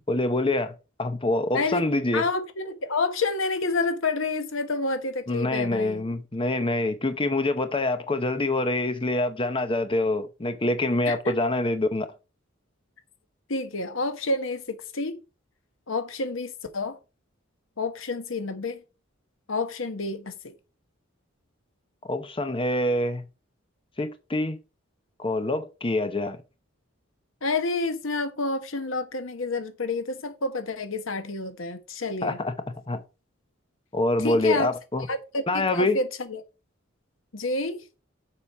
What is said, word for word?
बोलिए, बोलिए। आप अरे ऑप्शन दीजिए। ऑप्शन ऑप्शन देने की जरूरत पड़ रही है इसमें, तो बहुत ही तकलीफ नहीं है भाई। नहीं नहीं नहीं, क्योंकि मुझे पता है आपको जल्दी हो रही है, इसलिए आप जाना चाहते हो। नहीं, लेकिन मैं आपको जाने नहीं दूंगा। ठीक है, option A sixty, option B सौ, ऑप्शन सी नब्बे, ऑप्शन डी अस्सी। ऑप्शन ए सिक्सटी को लॉक किया जाए। अरे इसमें आपको ऑप्शन लॉक करने की जरूरत पड़ी, तो सबको पता है कि साठ ही होता है। चलिए, और ठीक है, बोलिए आपसे आपको बात कितना करके है अभी। काफी अच्छा लगा। जी।